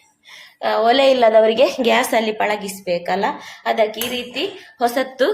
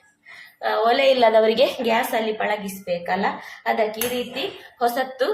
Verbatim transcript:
ಒಲೆ ಇಲ್ಲದವರಿಗೆ ಗ್ಯಾಸಲ್ಲಿ ಪಳಗಿಸ್ಬೇಕಲ್ಲ, ಅದಕ್ಕೆ ಈ ರೀತಿ ಹೊಸತ್ತು